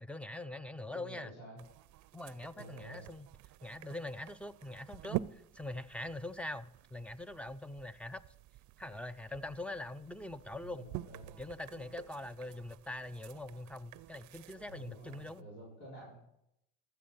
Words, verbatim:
Thì cứ ngã ngã ngã ngửa luôn nha. Đúng rồi, ngã một phát là ngã xuống, ngã đầu tiên là ngã xuống xuống ngã xuống trước, xong rồi hạ, hạ người xuống sau, là ngã xuống rất rộng, xong là hạ thấp, gọi là hạ tâm tâm xuống là ông đứng yên một chỗ luôn. Kiểu người ta cứ nghĩ kéo co là dùng lực tay là nhiều đúng không, nhưng không, cái này chính chính xác là dùng lực chân mới đúng.